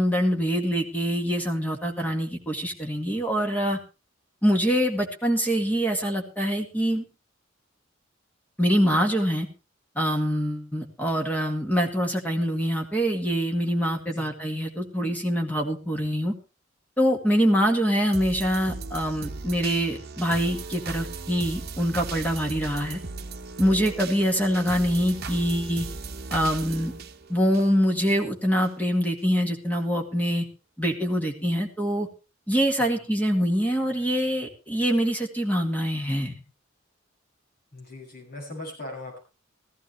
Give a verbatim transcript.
दंड भेद लेके ये समझौता कराने की कोशिश करेंगी और अ, मुझे बचपन से ही ऐसा लगता है कि मेरी माँ जो हैं अम, और अम, मैं थोड़ा-सा टाइम लूँगी यहाँ पे, ये मेरी माँ पे बात आई है तो थोड़ी-सी मैं भावुक हो रही हूँ। तो मेरी माँ जो है हमेशा अम, मेरे भाई की तरफ ही उनका पलड़ा भारी रहा है। मुझे कभी ऐसा लगा नहीं कि अम, वो मुझे उतना प्रेम देती हैं जितना वो अपने बेटे को देती हैं। तो ये सारी चीज़ें हुई हैं और ये ये मेरी सच्ची भावनाएँ हैं। जी, जी, मैं समझ पा रहा हूँ आप